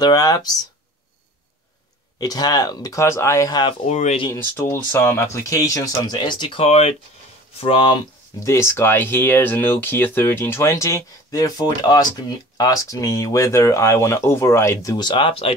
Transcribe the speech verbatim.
other apps. It ha because I have already installed some applications on the S D card from this guy here, the Nokia thirteen twenty. Therefore, it asks me, asks me whether I want to override those apps. I